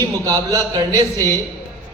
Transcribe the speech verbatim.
मुकाबला करने से